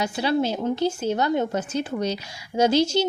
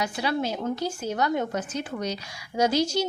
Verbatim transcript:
आश्रम में उनकी सेवा में उपस्थित हुए। दधीची